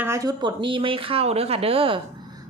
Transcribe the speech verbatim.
นะคะชุดปลดหนี้ไม่เข้าเด้อค่ะเด้อ